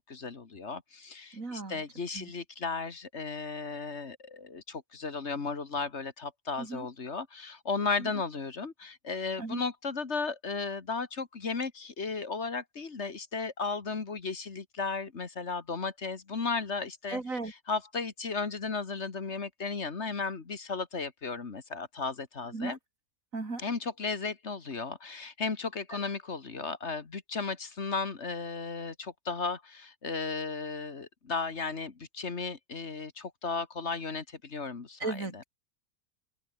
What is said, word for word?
güzel oluyor. Ya, İşte, çok iyi. yeşillikler, eee, çok güzel oluyor. Marullar, böyle, Hı taptaze hı. oluyor. Onlardan Evet. alıyorum. Eee, Hı bu hı. noktada da, eee, daha çok yemek, eee, olarak değil de, işte, aldığım bu yeşillikler, mesela domates, bunlarla, işte, Evet. hafta içi önceden hazırladığım yemeklerin yanına hemen bir salata yapıyorum mesela taze Hı taze. hı. Hı hı. Hem çok lezzetli oluyor hem çok Evet. ekonomik oluyor. Eee, bütçem açısından, eee, çok daha, eee, daha, yani, bütçemi, eee, çok daha kolay yönetebiliyorum bu Evet. sayede.